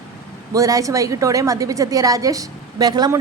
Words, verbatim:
ബുധനാഴ്ച വൈകിട്ടോടെ മദ്യപിച്ചെത്തിയ രാജേഷ് ബഹളമുണ്ടാക്കി